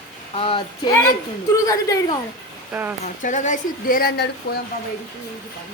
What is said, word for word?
చలో గైస్ దేరా అన్నాడు పోదాం బాబా.